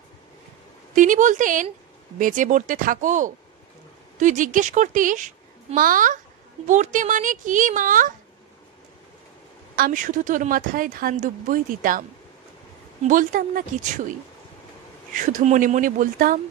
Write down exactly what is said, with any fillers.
তিনি বলতেন, বেঁচে পড়তে থাকো। তুই জিজ্ঞেস করতিস, মা পড়তে মানে কি মা? আমি শুধু তোর মাথায় ধান দুব্বই দিতাম, বলতাম না কিছুই, শুধু মনে মনে বলতাম,